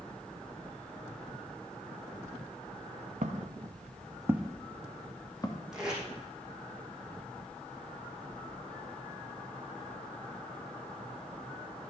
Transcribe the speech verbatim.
(no speech)